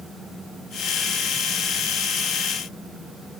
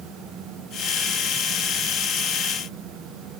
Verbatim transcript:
(no speech)